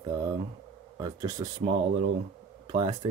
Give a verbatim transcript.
uh, just a small little plastic